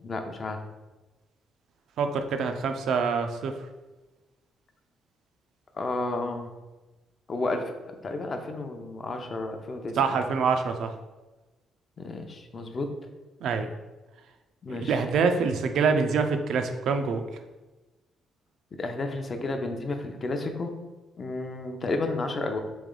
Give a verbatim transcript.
لا مش عارف. فكر كده، كانت خمسة صفر. اه هو ألف... تقريبا ألفين وعشرة ألفين وتسعة. صح، ألفين وعشرة صح. ماشي مظبوط. ايوه. ماشي. الأهداف اللي سجلها بنزيما في الكلاسيكو كام جول؟ الأهداف اللي سجلها بنزيما في الكلاسيكو مم، تقريبا عشرة أجوال.